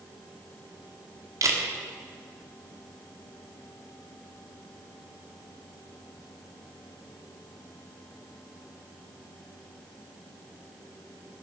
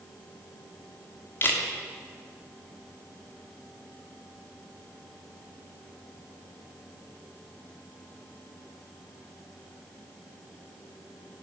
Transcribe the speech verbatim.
(no speech)